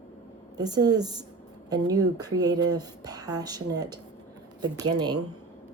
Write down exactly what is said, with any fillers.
This is a new, creative, passionate beginning